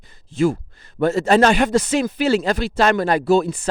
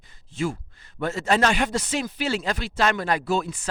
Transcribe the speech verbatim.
you. But and I have the same feeling every time when I go inside